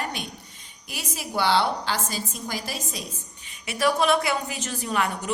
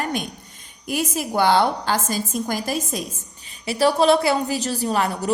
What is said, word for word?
Isso igual a cento e cinquenta e seis. Então, eu coloquei um videozinho lá no grupo.